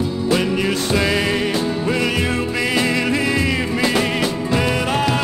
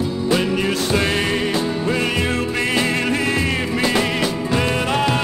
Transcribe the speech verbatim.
When you say